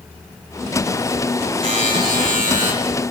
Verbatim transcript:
(no speech)